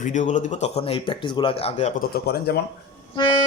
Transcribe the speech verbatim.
ভিডিওগুলো দিব তখন এই প্র্যাকটিসগুলো আগে আপাতত করেন। যেমন